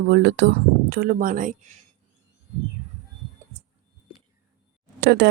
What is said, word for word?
বললো তো চলো বানাই। তো